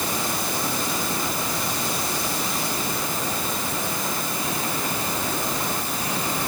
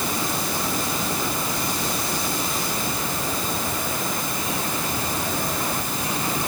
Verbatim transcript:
(no speech)